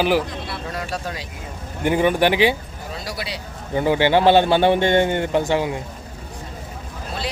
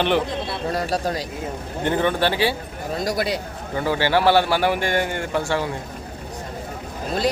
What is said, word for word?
దీనికి రెండు దానికి రెండు ఒకటి రెండు ఒకటేనా? మళ్ళీ అది మంద ఉంది పల్సాగా ఉంది.